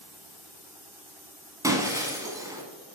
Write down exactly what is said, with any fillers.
(no speech)